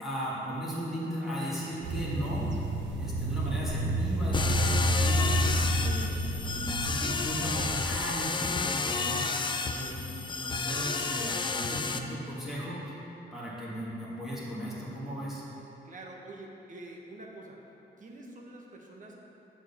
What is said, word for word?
a ponerles un límite, a decir que no, este, de una manera asertiva, de una manera también, este, no sentirse uno como, ay, es que no me importa, ¿sabes? La manera es que darles un consejo para que me, me apoyes con esto, ¿cómo ves? Claro, oye, eh, una cosa, ¿quiénes son las personas